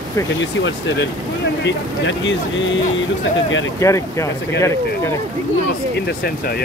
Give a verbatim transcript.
Fish. Can you see what's the, he, that is a, looks like a garrick. Garrick, yeah. That's a garrick, garrick, garrick. In, the, in the center, yeah.